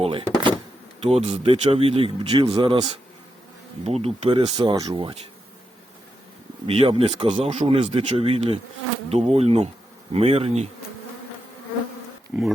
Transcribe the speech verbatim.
Тут здичавілих бджіл зараз буду пересаджувати. Я б не сказав, що вони здичавілі, довольно мирні.